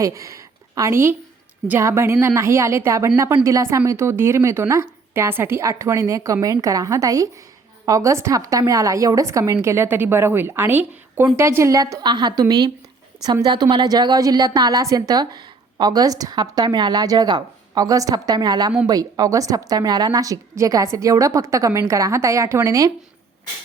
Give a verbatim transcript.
आहे. आणि ज्या बहिणींना नाही आले त्या बहिणींना पण दिलासा मिळतो, धीर मिळतो ना, त्यासाठी आठवणीने कमेंट करा हां ताई. ऑगस्ट हप्ता मिळाला एवढंच कमेंट केलं तरी बरं होईल. आणि कोणत्या जिल्ह्यात आहात तुम्ही, समजा तुम्हाला जळगाव जिल्ह्यातनं आला असेल तर ऑगस्ट हप्ता मिळाला जळगाव, ऑगस्ट हप्ता मिळाला मुंबई, ऑगस्ट हप्ता मिळाला नाशिक, जे काय असेल एवढं फक्त कमेंट करा हां ताई आठवणीने.